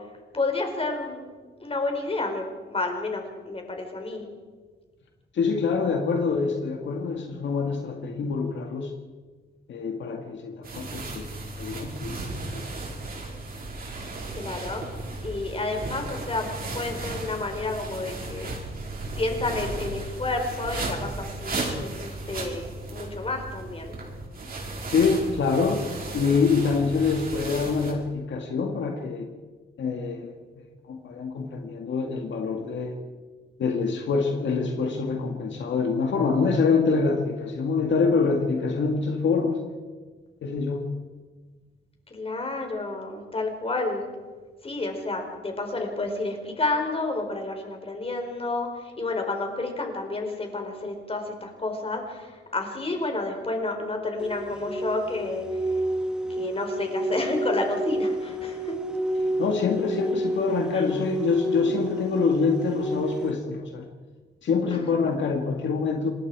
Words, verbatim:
podría ser una buena idea, me, va, al menos me parece a mí. Sí, sí, claro, de acuerdo, estoy de acuerdo. Eso es una buena estrategia, involucrarlos eh, para que sientan parte de, de la experiencia. Claro, y además, o sea, puede ser una manera como de que sientan el, el esfuerzo y capaz así este, mucho más también. Sí, claro, y, y también se les puede dar una gratificación para que eh, vayan comprendiendo el valor de, del esfuerzo, el esfuerzo recompensado de alguna forma. No necesariamente la gratificación monetaria, pero gratificación en muchas formas, qué sé yo. Claro, tal cual. Sí, o sea, de paso les puedes ir explicando, como para que vayan aprendiendo. Y bueno, cuando crezcan también sepan hacer todas estas cosas. Así, bueno, después no, no terminan como yo, que, que no sé qué hacer con la cocina. No, siempre, siempre se puede arrancar. Yo, soy, yo, yo siempre tengo los lentes rosados puestos, o sea, siempre se puede arrancar en cualquier momento.